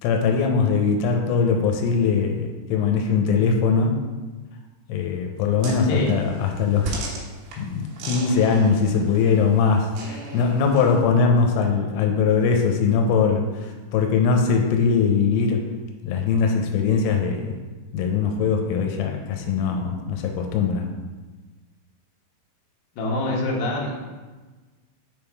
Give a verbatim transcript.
trataríamos de evitar todo lo posible que maneje un teléfono, eh, por lo menos sí. hasta, hasta los quince años, si se pudiera, o más. No, no por oponernos al, al progreso, sino por, porque no se prive de vivir las lindas experiencias de, de algunos juegos que hoy ya casi no, no se acostumbran. No, es verdad.